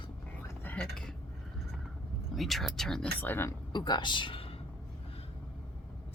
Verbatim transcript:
What the heck? Let me try to turn this light on. Oh gosh.